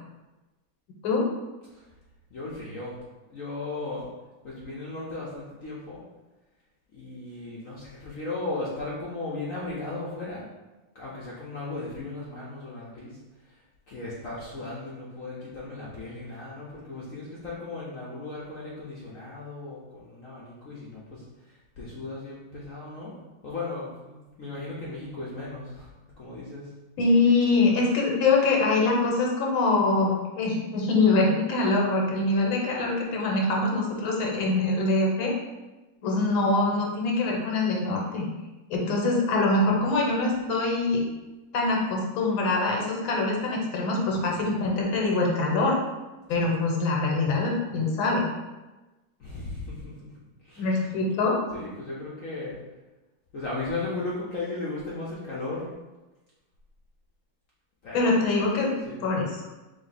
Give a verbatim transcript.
¿Tú? Yo el frío. Yo, pues viví en el norte bastante tiempo y no sé, prefiero estar como bien abrigado afuera, aunque sea con algo de frío en las manos o en la nariz, que estar sudando y no poder quitarme la piel ni nada, ¿no? Porque pues tienes que estar como en algún lugar con aire acondicionado o con un abanico y si no, pues te sudas bien pesado, ¿no? Pues bueno, me imagino que en México es menos, como dices. Sí, es que digo que ahí la cosa es como el, el nivel de calor, porque el nivel de calor que te manejamos nosotros e- en el D F, pues no, no tiene que ver con el del norte. Entonces, a lo mejor como yo no estoy tan acostumbrada a esos calores tan extremos, pues fácilmente te digo el calor, pero pues la realidad, quién sabe. ¿Me explico? Sí, pues yo creo que, o sea, a mí se me hace muy loco que a alguien le guste más el calor, Pero pero te digo que sí. por eso.